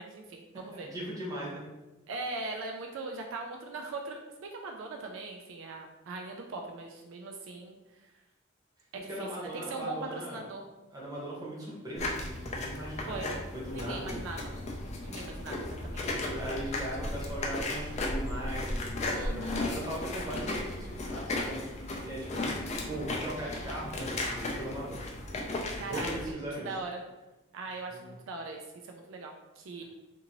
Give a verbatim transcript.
Mas enfim, vamos ver. Divo demais, né? É, ela é muito. Já tá um outro na outra. Se bem que a Madonna também, enfim, é a rainha do pop, mas mesmo assim. É difícil, né? Tem que ser um bom patrocinador. A da Madonna foi muito surpresa. Foi. Ninguém imaginava. Ninguém imaginava. Aí já o pessoal já tem mais. Eu tava com mais. E aí, tipo, jogar de carro. Caralho, que da hora. Ah, eu acho muito da hora isso. Isso é muito legal. Que